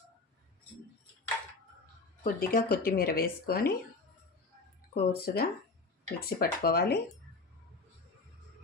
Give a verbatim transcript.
కొద్దిగా కొత్తిమీర వేసుకొని కోర్సుగా మిక్సీ పట్టుకోవాలి.